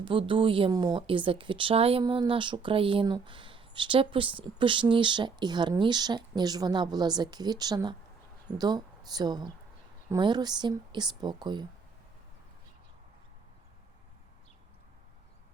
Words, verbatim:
будуємо і заквічаємо нашу країну ще пишніше і гарніше, ніж вона була заквічена до цього. Миру всім і спокою.